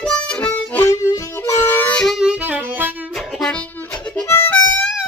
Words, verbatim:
(no speech)